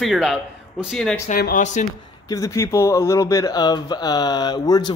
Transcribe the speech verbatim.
figure it out. We'll see you next time. Austin, give the people a little bit of uh, words of